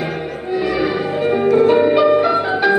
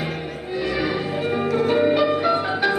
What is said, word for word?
(no speech)